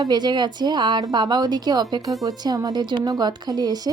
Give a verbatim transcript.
বেজে গেছে আর বাবা ওদিকে অপেক্ষা করছে আমাদের জন্য গদখালি এসে।